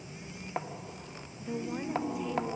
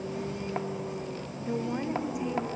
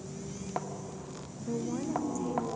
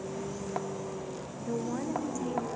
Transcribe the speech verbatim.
The one at the table.